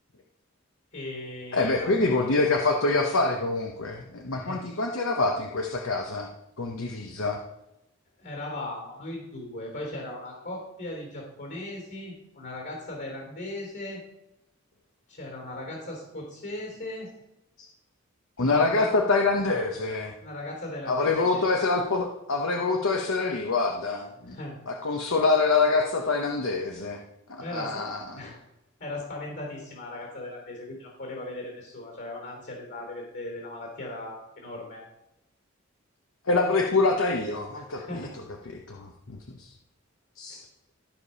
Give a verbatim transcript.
Eh beh, quindi vuol dire che ha fatto gli affari comunque. Eh, Ma quanti, quanti eravate in questa casa condivisa? Eravamo noi due, poi c'era una coppia di giapponesi, una ragazza thailandese, c'era una ragazza scozzese, Una una, ra- ragazza una thailandese. ragazza Avrei thailandese, voluto sì. essere, al po- avrei voluto essere lì, guarda, a consolare la ragazza thailandese. Era, sp- Ah, era spaventatissima la ragazza thailandese, quindi non voleva vedere nessuno, cioè aveva un'ansia della, della malattia era enorme. e l'avrei curata io. Ho capito, ho capito.